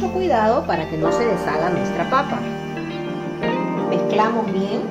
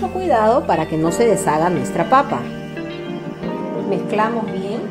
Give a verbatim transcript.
Cuidado para que no se deshaga nuestra papa. Mezclamos bien.